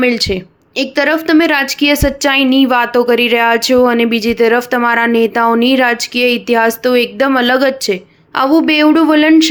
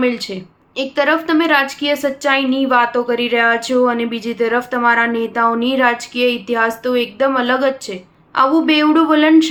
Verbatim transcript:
છે। એક તરફ તમે રાજકીય સચ્ચાઈની વાતો કરી રહ્યા છો અને બીજી તરફ તમારા નેતાઓની રાજકીય ઇતિહાસ તો એકદમ અલગ જ છે। આવું બેવડું વલણ